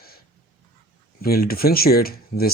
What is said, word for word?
We'll differentiate this